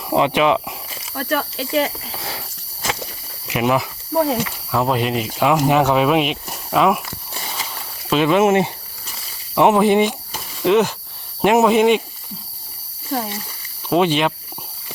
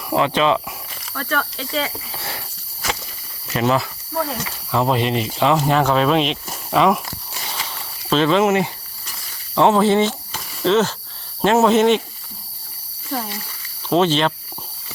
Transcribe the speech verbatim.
ออเจาะออเจาะเอเจเห็นปะบ่เห็นเอาพอเห็นอีกเอาย่างเข้าไปเบิ่งอีกเอาเปิดเบิ่งวันนี้เอาพอเห็นอีกเออยังพอเห็นอีกใช่โอ้เหยียบ